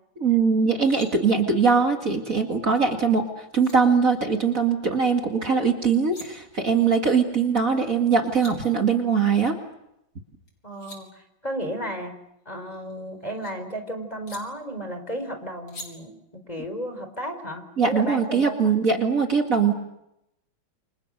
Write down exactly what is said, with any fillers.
Ừm, dạ em dạy tự dạng tự do á chị, thì em cũng có dạy cho một trung tâm thôi, tại vì trung tâm chỗ này em cũng khá là uy tín, và em lấy cái uy tín đó để em nhận thêm học sinh ở bên ngoài á. Ờ, có nghĩa là, ờ, em làm cho trung tâm đó nhưng mà là ký hợp đồng, kiểu, hợp tác hả? Dạ Ý là đúng bán rồi, ký hợp, thêm hả? dạ đúng rồi, ký hợp đồng.